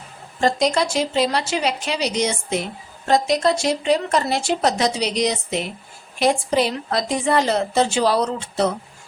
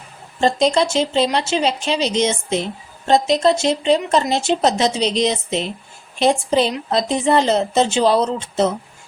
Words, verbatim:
प्रत्येकाची प्रेमाची व्याख्या वेगळी असते. प्रत्येकाची प्रेम करण्याची पद्धत वेगळी असते. हेच प्रेम अति झालं तर जीवावर उठतं.